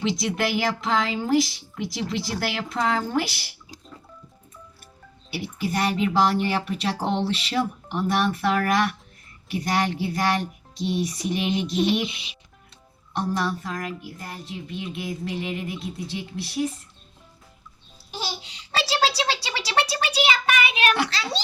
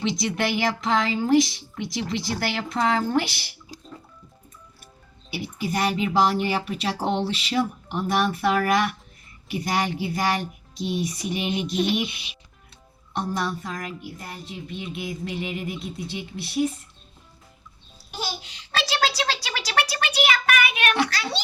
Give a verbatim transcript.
Bıcı da yaparmış. Bıcı bıcı da yaparmış. Evet, güzel bir banyo yapacak oğluşum. Ondan sonra güzel güzel giysilerini giyip ondan sonra güzelce bir gezmelere de gidecekmişiz. Bıcı bıcı bıcı bıcı bıcı bıcı yaparım. Anne.